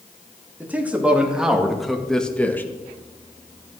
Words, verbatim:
It takes about an hour to cook this dish.